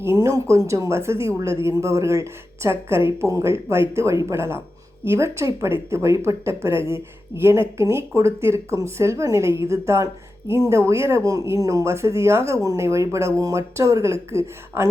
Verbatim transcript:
இன்னும் கொஞ்சம் வசதி உள்ளது என்பவர்கள் சர்க்கரை பொங்கல் வைத்து வழிபடலாம். இவற்றை படைத்து வழிபட்ட பிறகு எனக்கு நீ கொடுத்திருக்கும் செல்வ நிலை இதுதான், இந்த உயரவும் இன்னும் வசதியாக உன்னை வழிபடவும் மற்றவர்களுக்கு